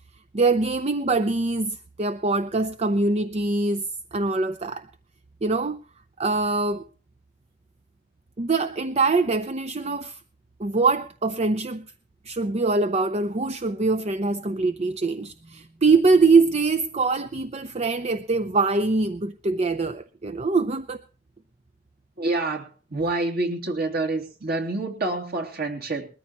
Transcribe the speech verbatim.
Their gaming buddies, their podcast communities, and all of that. You know, uh, the entire definition of what a friendship should be all about or who should be a friend has completely changed. People these days call people friend if they vibe together, you know. Yeah, vibing together is the new term for friendship.